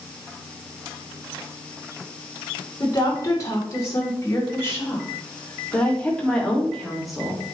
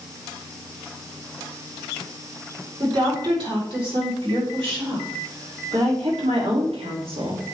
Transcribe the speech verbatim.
The doctor talked of some fearful shock, but I kept my own counsel,